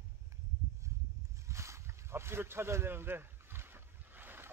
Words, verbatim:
앞뒤를 찾아야 되는데